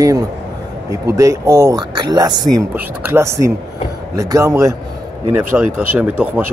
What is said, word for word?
עיבודי אור קלאסיים, פשוט קלאסיים לגמרי. הנה אפשר להתרשם בתוך מה